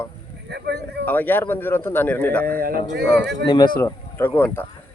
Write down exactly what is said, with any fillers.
ಅವಾಗ ಯಾರು ಬಂದಿದ್ರು ಅಂತ ನಾನು ಇರಲಿಲ್ಲ. ನಿಮ್ಮ ಹೆಸರು? ರಘು ಅಂತ.